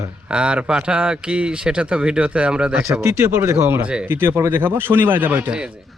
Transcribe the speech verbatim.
আর পাঠা কি সেটা তো ভিডিওতে আমরা দেখাবো। তৃতীয় পর্বে দেখাবো আমরা, তৃতীয় পর্বে দেখাবো, শনিবার যাবো এটা।